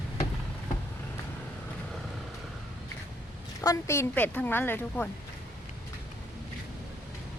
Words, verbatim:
ต้นตีนเป็ดทั้งนั้นเลยทุกคน